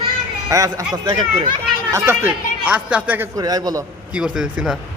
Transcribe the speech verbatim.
আস্তে আস্তে এক এক করে আস্তে আস্তে আস্তে আস্তে এক এক করে আই বলো কি করছে সিনহা